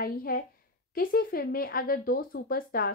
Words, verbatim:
आई है। किसी फिल्म में अगर दो सुपरस्टार